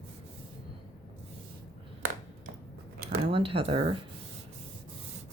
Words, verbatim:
Highland Heather.